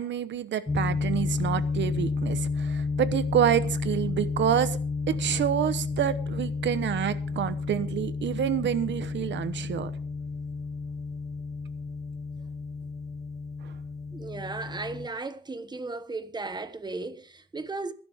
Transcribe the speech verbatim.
Maybe that pattern is not a weakness, but a quiet skill because it shows that we can act confidently even when we feel unsure. Yeah, I like thinking of it that way because